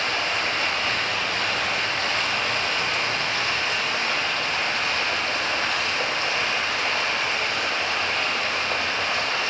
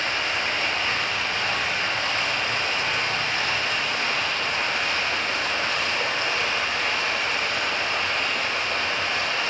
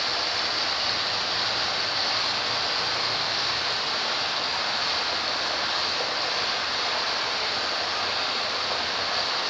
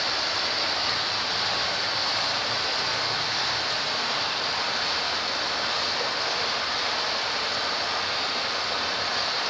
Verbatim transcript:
(no speech)